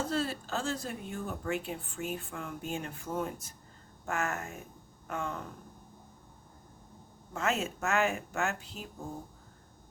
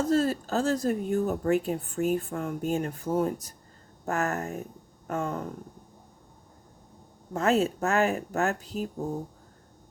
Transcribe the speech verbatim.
Others, others of you are breaking free from being influenced by um by it by by people